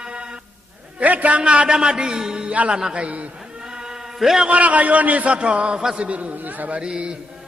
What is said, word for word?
etanga damadi ala nakai fe gora ga yoni soto fasibiru isabari